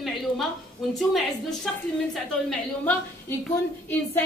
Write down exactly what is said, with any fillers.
المعلومه، وانتم عزلوا الشخص اللي من تعطيو المعلومه يكون انسان